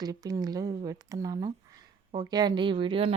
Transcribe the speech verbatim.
క్లిప్పింగ్లు పెడుతున్నాను. ఓకే అండి, ఈ వీడియో